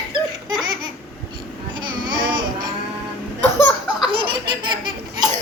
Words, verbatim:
అందరూ